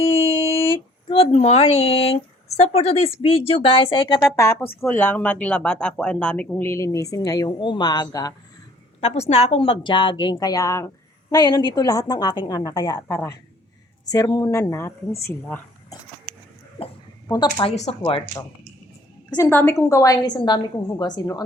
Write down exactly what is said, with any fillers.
Good morning! So for today's video guys, ay katatapos ko lang maglabat. Ako ang dami kong lilinisin ngayong umaga. Tapos na akong mag-jogging, kaya ngayon nandito lahat ng aking anak. Kaya tara, sermonan natin sila. Punta tayo sa kwarto. Kasi ang dami kong gawain guys, ang dami kong hugasin.